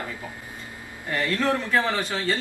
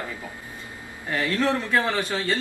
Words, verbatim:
அமைப்போம். இன்னொரு முக்கியமான விஷயம்,